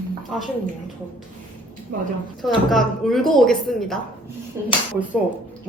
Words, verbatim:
아쉽네요, 저. 맞아. 저 약간 울고 오겠습니다. 벌써